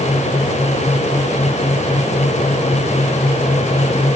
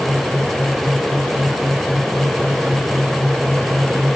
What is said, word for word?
(no speech)